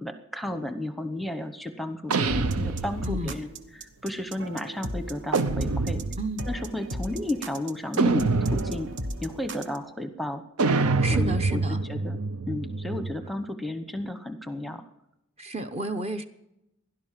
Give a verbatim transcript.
稳靠稳以后，你也要去帮助别人。那个帮助别人，不是说你马上会得到回馈，那是会从另一条路上、另一个途径，你会得到回报。是的，是的。我就觉得，嗯，所以我觉得帮助别人真的很重要。是我我也是。